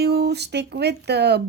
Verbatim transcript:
You stick with uh,